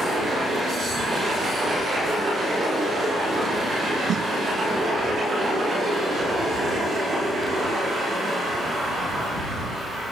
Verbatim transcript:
(no speech)